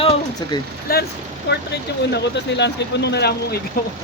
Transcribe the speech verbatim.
Oh, it's okay. Lance, portrait yung una ko, tapos nilandscape ko nung nalaman kong ikaw.